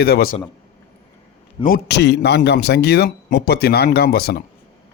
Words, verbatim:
வேத வசனம் நூற்றி நான்காம் சங்கீதம் முப்பத்தி நான்காம் வசனம்.